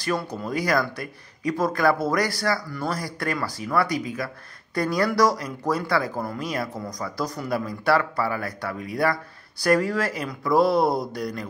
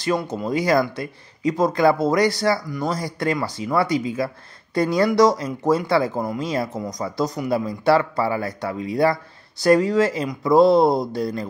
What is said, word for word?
como dije antes, y porque la pobreza no es extrema sino atípica, teniendo en cuenta la economía como factor fundamental para la estabilidad, se vive en pro de negocios.